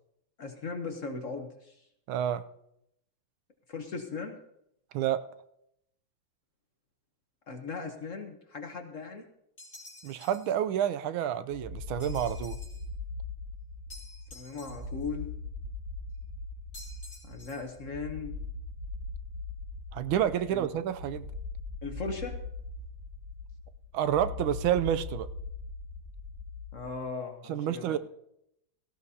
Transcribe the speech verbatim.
اسنان بس ما بتعضش. اه فرشة اسنان؟ لا اسنان اسنان حاجة حادة يعني؟ مش حد قوي يعني، حاجة عادية بنستخدمها على طول. استخدمها على طول، عندها اسنان. هتجيبها كده كده بس هي تافهة جدا. الفرشة. قربت بس هي المشط بقى. اه عشان المشط فرشة.